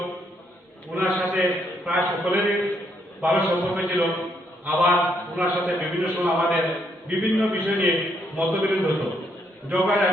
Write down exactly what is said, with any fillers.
ওনার সাথে প্রায় সকলেরই ভালো সম্পর্ক ছিল। আবার ওনার সাথে বিভিন্ন সময় আমাদের বিভিন্ন বিষয় নিয়ে মতবিরোধ হতো।